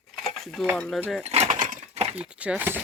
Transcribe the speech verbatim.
Şu duvarları yıkacağız.